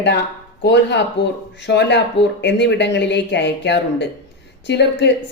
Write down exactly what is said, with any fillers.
കോൽഹാപൂർ, ഷോലാപൂർ എന്നിവിടങ്ങളിലേക്ക് അയക്കാറുണ്ട്. ചിലർക്ക്